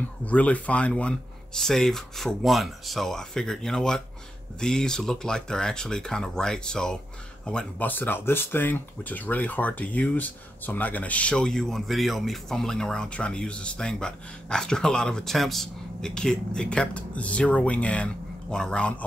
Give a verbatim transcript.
really fine one, save for one. So I figured, you know what, these look like they're actually kind of right. So I went and busted out this thing, which is really hard to use. So I'm not going to show you on video me fumbling around trying to use this thing. But after a lot of attempts, it kept, it kept zeroing in on around